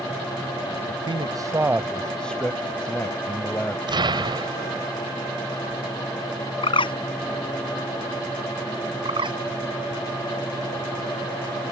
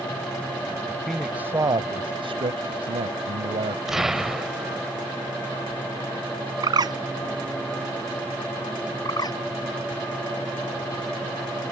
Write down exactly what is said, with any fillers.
Phoenix South is step left on the left.